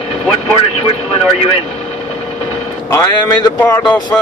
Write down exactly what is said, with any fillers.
What part of Switzerland are you in? I am in the part of... Uh